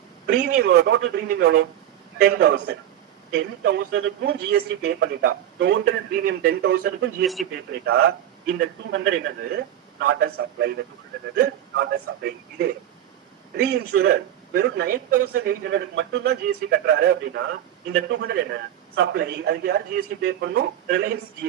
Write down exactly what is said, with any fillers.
Premium total premium எவ்வளவு? Ten thousand ten தௌசண்ட்க்கும் GST பே பண்ணிட்டா, total premium ten தௌசண்ட்க்கும் GST பே பண்ணிட்டா, இந்த டூ ஹண்ட்ரட் என்னது? Not a supply. இந்த டூ ஹண்ட்ரட் என்னது? Not a supply. இது ரீஇன்சூரர் வெறும் நைன் தௌசண்ட் எயிட் ஹண்ட்ரட் மட்டும் தான் ஜிஎஸ்டி கட்டுறாரு அப்படின்னா இந்த டூ ஹண்ட்ரட் என்ன? சப்ளை. அதுக்கு யார் ஜிஎஸ்டி பே பண்ணும்? ரிலையன்ஸ்.